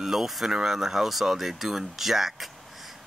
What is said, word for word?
loafing around the house all day doing jack.